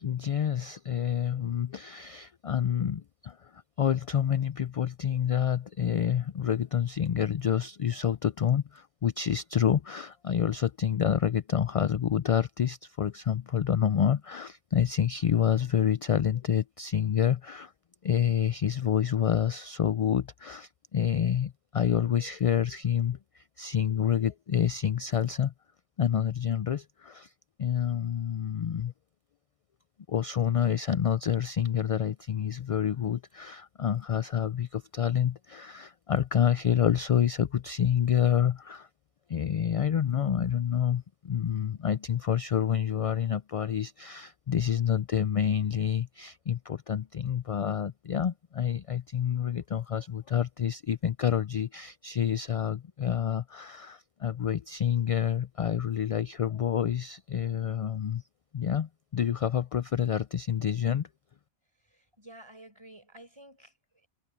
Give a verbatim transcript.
Yes, um, and also many people think that a reggaeton singer just use autotune, which is true. I also think that reggaeton has good artists. For example, Don Omar. I think he was very talented singer. Uh, his voice was so good. Uh, I always heard him sing reggae, uh, sing salsa and other genres. Um, Ozuna is another singer that I think is very good and has a big of talent. Arcangel also is a good singer. Eh, I don't know. I don't know. Mm, I think for sure when you are in a party, this is not the mainly important thing. But yeah, I, I think reggaeton has good artists. Even Karol G, she is a, a a great singer. I really like her voice. Um, yeah. Do you have a preferred artist in this genre? Yeah, I agree. I think